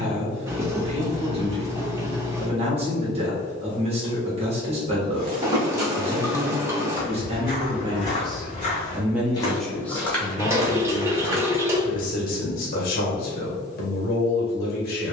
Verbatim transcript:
have the painful duty of announcing the death of Mister Augustus Bedloe, a gentleman whose eminent awareness and many virtues have long been grateful to the citizens of Charlottesville. From the role of living sheriff